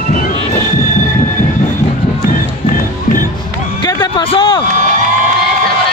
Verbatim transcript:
¿Qué te pasó?